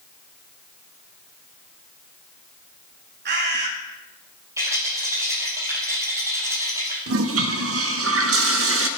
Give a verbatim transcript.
(no speech)